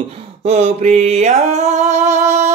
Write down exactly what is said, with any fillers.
ओ प्रिया।